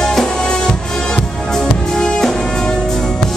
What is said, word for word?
(no speech)